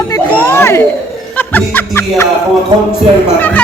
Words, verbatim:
Nicole! Hindi ako, concert ba?